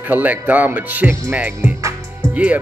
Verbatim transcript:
Collect, I'm a chick magnet. Yeah.